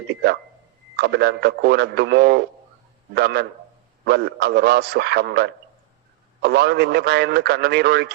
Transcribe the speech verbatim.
قبل أن تكون الدموع دما والأضراس حمرا. അള്ളാഹു നിന്നെ ഭയന്ന് കണ്ണുനീരൊഴുക്കി